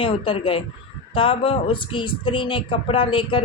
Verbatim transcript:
उतर गए। तब उसकी स्त्री ने कपड़ा लेकर